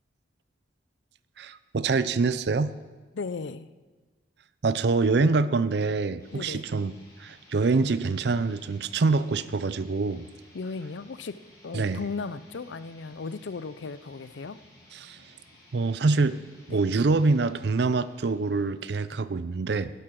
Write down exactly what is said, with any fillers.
뭐 잘 지냈어요? 네. 아, 저 여행 갈 건데 혹시 네네. 좀 여행지 괜찮은데 좀 추천받고 싶어가지고. 여행이요? 혹시 어, 네. 동남아 쪽 아니면 어디 쪽으로 계획하고 계세요? 어, 사실 뭐 네. 유럽이나 동남아 쪽을 계획하고 있는데